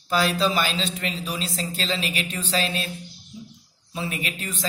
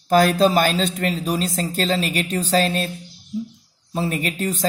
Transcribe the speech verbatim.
पहा इथं minus twenty दोन्ही संख्येला निगेटिव्ह साईन आहे, मग निगेटिव्ह साईन